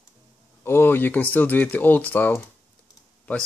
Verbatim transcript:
Oh, you can still do it the old style.